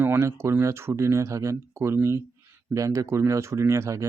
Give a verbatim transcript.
অনেক কর্মীরা ছুটি নিয়ে থাকেন কর্মী ব্যাংকের কর্মীরাও ছুটি নিয়ে থাকেন।